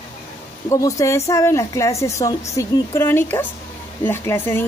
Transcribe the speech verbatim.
Como ustedes saben, las clases son sincrónicas, las clases de